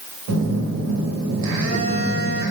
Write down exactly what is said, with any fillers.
(no speech)